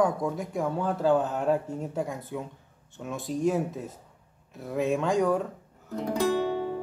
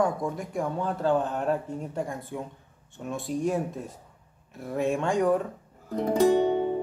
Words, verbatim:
Los acordes que vamos a trabajar aquí en esta canción son los siguientes: re mayor,